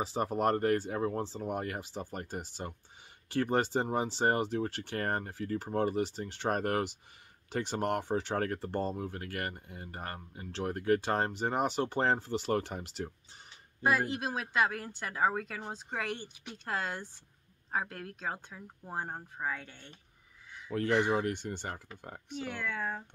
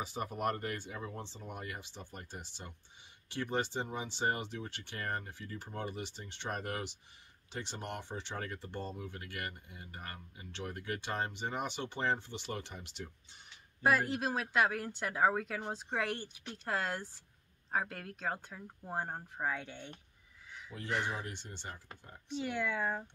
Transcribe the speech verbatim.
stuff a lot of days. Every once in a while you have stuff like this. So keep listing, run sales, do what you can. If you do promoted listings, try those. Take some offers, try to get the ball moving again, and um, enjoy the good times, and also plan for the slow times too. But even, even with that being said, our weekend was great because our baby girl turned one on Friday. Well, you guys are already seeing this after the fact. So. Yeah.